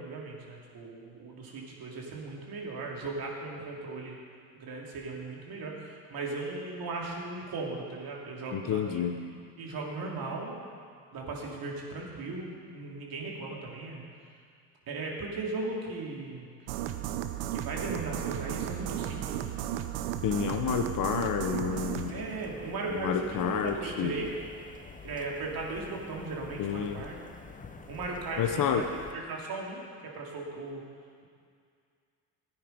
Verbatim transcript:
obviamente, né? Tipo, o, o do Switch dois vai ser muito melhor. Jogar com um controle grande seria muito melhor. Mas eu não acho incômodo, tá ligado? Eu jogo Entendi. e jogo normal, dá pra se divertir tranquilo, ninguém reclama também. É, é porque jogo que, que vai demorar pra jogar isso é muito simples. Tem é um Mario Party, é, o Mario, Mario Kart. É, apertar dois botões, geralmente, o Mario Kart. O Mario Kart é apertar só um, que é pra soltar o